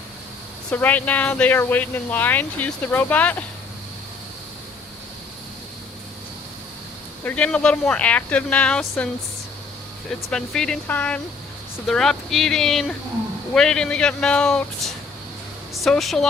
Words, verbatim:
So right now they are waiting in line to use the robot. They're getting a little more active now since it's been feeding time. So they're up eating, waiting to get milked, socializing.